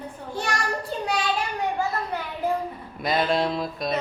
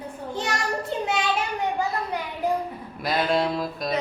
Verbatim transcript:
ही आमची मॅडम आहे बघा मॅडम मॅडम